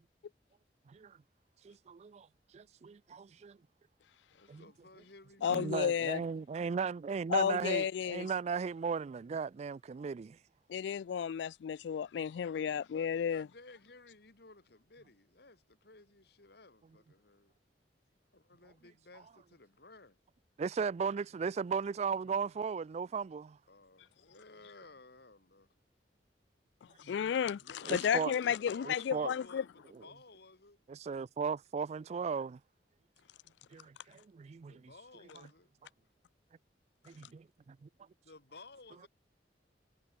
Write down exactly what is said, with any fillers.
Oh Nothing, yeah. ain't, ain't nothing, ain't nothing Oh I yeah, hate, it ain't is. nothing I hate more than the goddamn committee. It is going to mess Mitchell up. I mean Henry up. Yeah, it is. Goddamn, Henry, you doing a committee? That's the craziest shit I ever fucking heard. I run that big bastard to the ground. They said Bo Nix, they said Bo Nix was going forward, no fumble. Uh, yeah, I don't know. Mm-hmm. But It's Derrick four, Henry might get he it's might get four. one good. Fourth and the ball, was it? They said fourth, fourth and twelve. The ball, was it? The ball was it?